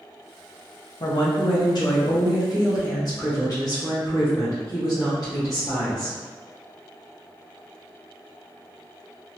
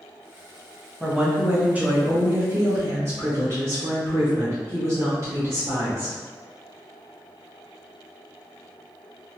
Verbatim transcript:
For one who had enjoyed only a field hand's privileges for improvement, he was not to be despised.